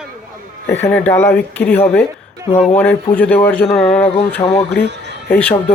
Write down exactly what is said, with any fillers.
এখানে ডালা বিক্রি হবে, ভগবানের পুজো দেওয়ার জন্য নানা রকম সামগ্রী এই সব